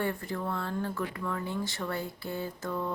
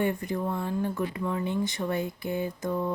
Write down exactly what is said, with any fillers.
Everyone, good morning সবাইকে। তো